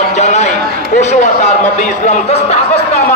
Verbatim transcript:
জানাই পশু আসার মধ্যে ইসলাম